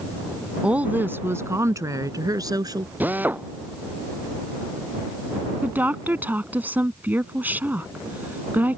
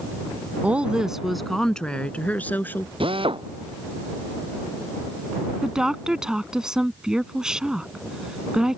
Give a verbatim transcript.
All this was contrary to her social. The doctor talked of some fearful shock, but I